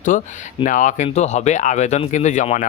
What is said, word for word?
নেওয়া কিন্তু হবে, আবেদন কিন্তু জমা নেওয়া